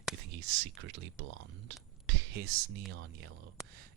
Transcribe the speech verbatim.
You think he's secretly blonde? Piss neon yellow.